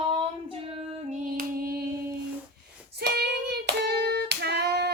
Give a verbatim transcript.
엄중이 생일